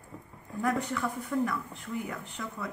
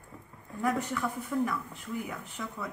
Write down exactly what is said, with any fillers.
هنا باش يخفف لنا شويه الشوكولا.